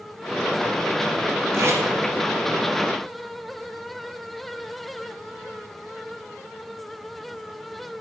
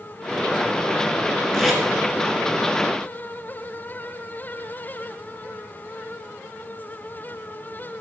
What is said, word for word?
(no speech)